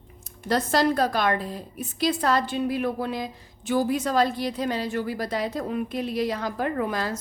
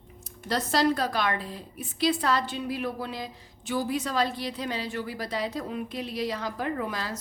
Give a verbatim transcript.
The सन का card है। इसके साथ जिन भी लोगों ने जो भी सवाल किए थे, मैंने जो भी बताए थे, उनके लिए यहाँ पर रोमांस